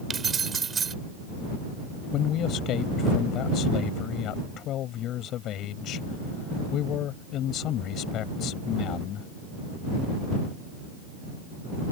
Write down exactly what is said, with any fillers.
When we escaped from that slavery at twelve years of age, we were, in some respects, men.